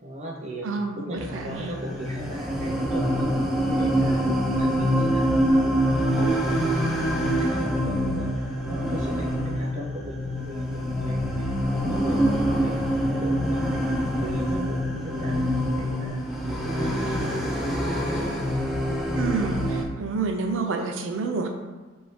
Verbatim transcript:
Đó, thì Ờ, đúng là trong đó nó cũng bị khai thác cái hoạt động mà mình có thể là làm việc như là làm việc từ thiện này, để cho nó có thể là có cái sức khỏe tinh thần trong công việc. Thì mình thấy nó có những cái hoạt động mà có ý thức cũng rất là có thể là giúp ích cho mình. Ừm, đúng rồi, nếu mà, gọi là, chỉ mới ngủ